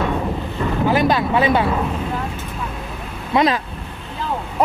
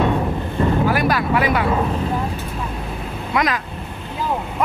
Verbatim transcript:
Palembang, Palembang. Mana?